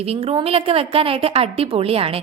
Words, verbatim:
Living റൂമിലൊക്കെ വെക്കാനായിട്ട് അടിപൊളിയാണ്.